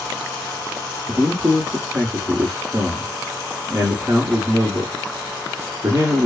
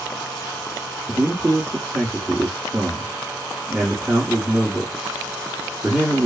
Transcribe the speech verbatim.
The influence of sanctity was strong, and the Count was noble. For him it